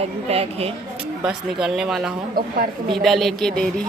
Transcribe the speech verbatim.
Bag भी pack है, बस निकलने वाला हूँ। विदा लेके दे रही